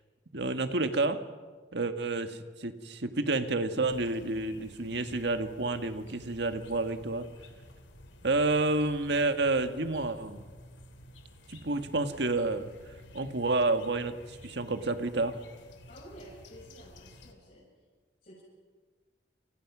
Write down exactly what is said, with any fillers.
Donc, dans tous les cas, euh, c'est c'est plutôt intéressant de, de, de souligner ce genre de point, d'évoquer ce genre de point avec toi. Euh, mais euh, dis-moi, tu, pour- tu penses que euh, on pourra avoir une autre discussion comme ça plus tard? Ah oui, avec plaisir, bien sûr. C'est c'est